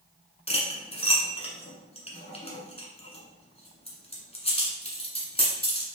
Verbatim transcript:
(no speech)